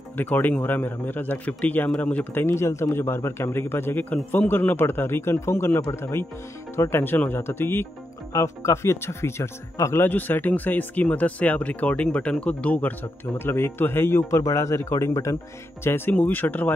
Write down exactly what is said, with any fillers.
Recording हो रहा है मेरा मेरा ज़ेड फिफ्टी कैमरा, मुझे पता ही नहीं चलता, मुझे बार बार कैमरे के पास जाके कंफर्म करना पड़ता है, रिकन्फर्म करना पड़ता है भाई, थोड़ा टेंशन हो जाता है। तो ये आप काफ़ी अच्छा फीचर्स है। अगला जो सेटिंग्स है, इसकी मदद से आप रिकॉर्डिंग बटन को दो कर सकते हो। मतलब एक तो है ये ऊपर बड़ा सा रिकॉर्डिंग बटन, जैसे मूवी शटर